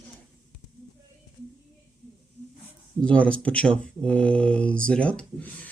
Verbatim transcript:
Зараз почав е, заряд.